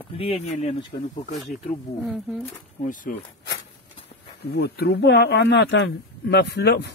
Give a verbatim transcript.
Леня, Леночка, ну покажи трубу. Угу. Ось. Вот труба, она там на фля...